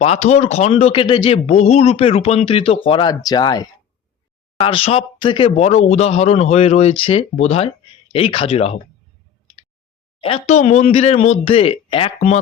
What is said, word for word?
পাথর খণ্ড কেটে যে বহু রূপে রূপান্তরিত করা যায় তার সব থেকে বড় উদাহরণ হয়ে রয়েছে বোধহয় এই খাজুরাহো। এত মন্দিরের মধ্যে একমাত্র